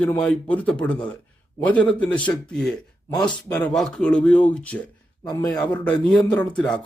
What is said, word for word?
ുമായി പൊരുത്തപ്പെടുന്നത്. വചനത്തിന്റെ ശക്തിയെ മാസ്മര വാക്കുകൾ ഉപയോഗിച്ച് നമ്മെ അവരുടെ നിയന്ത്രണത്തിലാക്കും.